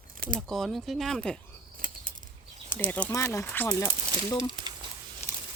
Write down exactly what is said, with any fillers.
คุณกรนึงคืองามเถอะแดดออกมาแล้วห่อนแล้วเป็นลม